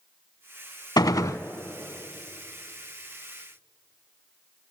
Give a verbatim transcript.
(no speech)